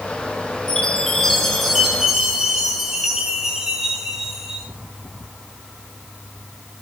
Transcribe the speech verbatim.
(no speech)